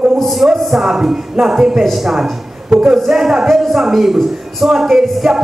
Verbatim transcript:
como o Senhor sabe, na tempestade. Porque os verdadeiros amigos são aqueles que